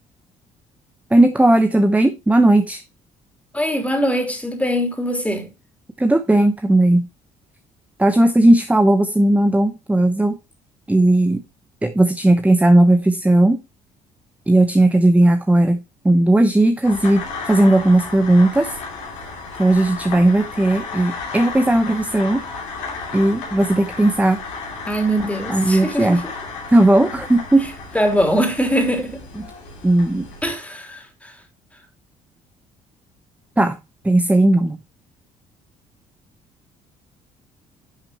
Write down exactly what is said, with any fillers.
Oi, Nicole, tudo bem? Boa noite. Oi, boa noite, tudo bem com você? Tudo bem também. Da última vez que a gente falou, você me mandou um puzzle e você tinha que pensar numa profissão e eu tinha que adivinhar qual era com duas dicas e fazendo algumas perguntas. Então hoje a gente vai inverter e eu vou pensar numa profissão e você tem que pensar Ai, meu Deus. aí o que é. Tá bom? Tá bom. Hum, Tá, pensei em uma.